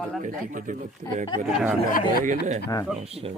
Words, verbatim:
একবারে হয়ে গেলে